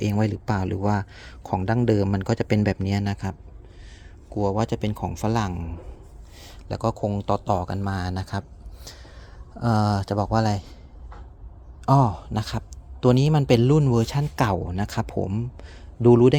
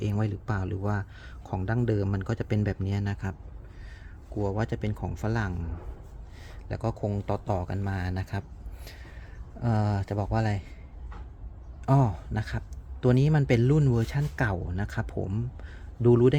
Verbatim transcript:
เองไว้หรือเปล่าหรือว่าของดั้งเดิมมันก็จะเป็นแบบนี้นะครับกลัวว่าจะเป็นของฝรั่งแล้วก็คงต่อๆกันมานะครับเอ่อจะบอกว่าอะไรอ้อนะครับตัวนี้มันเป็นรุ่นเวอร์ชั่นเก่านะครับผมดูรู้ได้